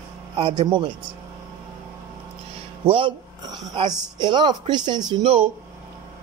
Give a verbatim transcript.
at the moment? Well, as a lot of Christians you know,